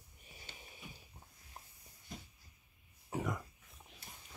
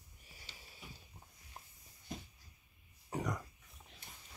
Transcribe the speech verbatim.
Na.